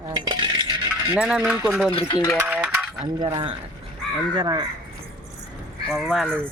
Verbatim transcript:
என்னென்ன மீன் கொண்டு வந்திருக்கீங்க? வஞ்சரம் வஞ்சரம் வவ்வால்